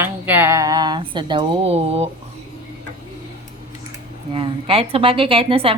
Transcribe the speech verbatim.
Mangga sa dawo. Yan. Kahit sa bagay, kahit nasa